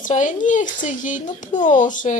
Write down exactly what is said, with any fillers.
Ja nie chcę jej, no proszę.